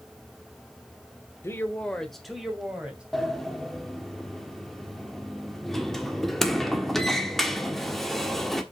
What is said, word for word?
Do your wards, to your wards.